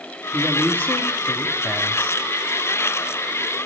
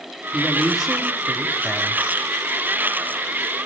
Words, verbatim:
He eludes her pretty fast.